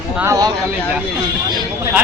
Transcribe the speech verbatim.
હા